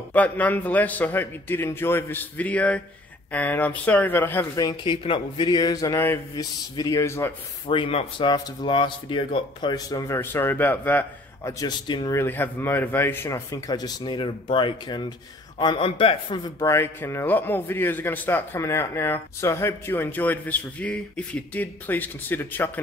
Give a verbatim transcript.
But nonetheless, I hope you did enjoy this video, and I'm sorry that I haven't been keeping up with videos. I know this video is like three months after the last video got posted. I'm very sorry about that. I just didn't really have the motivation. I think I just needed a break, and I'm, I'm back from the break, and a lot more videos are going to start coming out now. So I hope you enjoyed this review. If you did, please consider chucking